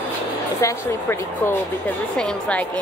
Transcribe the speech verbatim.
It's actually pretty cool because it seems like